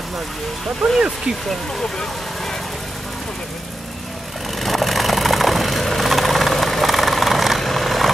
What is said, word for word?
A to nie jest kifa.